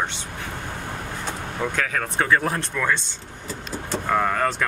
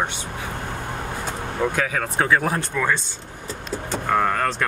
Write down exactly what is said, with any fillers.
Okay, let's go get lunch, boys. Uh, that was gonna